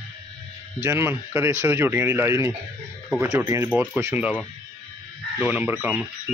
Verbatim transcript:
ਜਨਮਨ ਕਦੇ ਇਸੇ ਤੋਂ ਝੋਟੀਆਂ ਦੀ ਲਾਈ ਨਹੀਂ, ਕਿਉਂਕਿ ਝੋਟੀਆਂ 'ਚ ਬਹੁਤ ਕੁਛ ਹੁੰਦਾ ਵਾ। दो नंबर काम